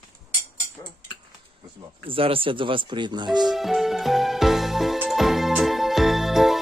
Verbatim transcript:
Зараз я до вас приєднаюсь.